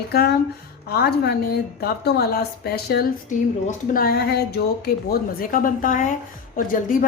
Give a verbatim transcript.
आज मैंने दावतों वाला स्पेशल स्टीम रोस्ट बनाया है जो कि बहुत मज़े का बनता है और जल्दी